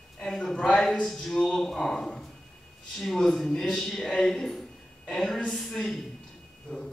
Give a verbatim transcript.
and the brightest jewel of honor. She was initiated and received the